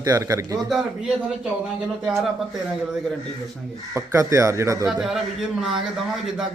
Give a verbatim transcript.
ਤਿਆਰ ਕਰ ਗਏ ਦੁੱਧ ਰੁਪਏ ਥਲੇ ਚੌਦਾਂ ਕਿਲੋ ਤਿਆਰ ਆਪਾਂ ਤੇਰਾਂ ਕਿਲੋ ਦੀ ਗਾਰੰਟੀ ਦੱਸਾਂਗੇ ਪੱਕਾ ਤਿਆਰ ਜਿਹੜਾ ਦੁੱਧ ਤਿਆਰ ਆ ਵੀ ਜੇ ਬਣਾ ਕੇ ਦਵਾਂਗੇ ਜਿੱਦਾਂ